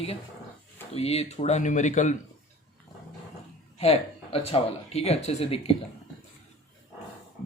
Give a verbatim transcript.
ठीक है। तो ये थोड़ा न्यूमेरिकल है अच्छा वाला, ठीक है, अच्छे से देख के करना।